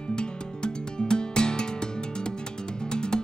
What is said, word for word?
(no speech)